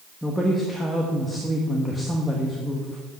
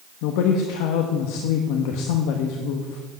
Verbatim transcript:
Nobody's child must sleep under somebody's roof.